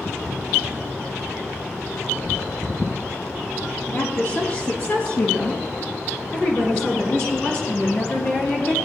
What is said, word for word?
After such success, you know, everybody said that Mister Weston would never marry again.